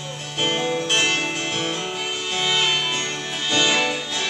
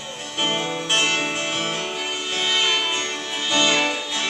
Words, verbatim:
(no speech)